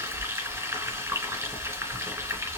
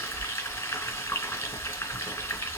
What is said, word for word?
(no speech)